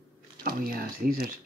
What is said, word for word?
Oh yes, these are